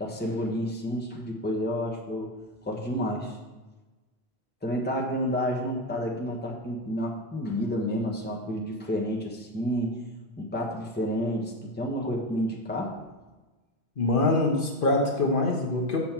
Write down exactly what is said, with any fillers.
tá cebolinha em cima, esse tipo de coisa eu acho que eu gosto demais. Também tava querendo dar uma juntada aqui, mas tá querendo comer uma comida mesmo, assim, uma coisa diferente assim, um prato diferente. Se tu tem alguma coisa pra me indicar? Mano, um dos pratos que eu mais, que eu